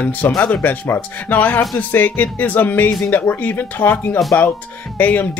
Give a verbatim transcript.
and some other benchmarks. Now I have to say it is amazing that we're even talking about A M